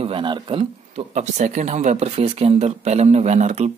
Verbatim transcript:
Van आर्कल। तो अब second हम वेपर फेज के अंदर, पहले हमने वैन आर्कल